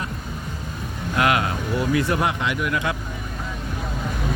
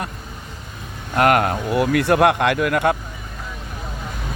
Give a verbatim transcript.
อ่าโอ้มีเสื้อผ้าขายด้วยนะครับ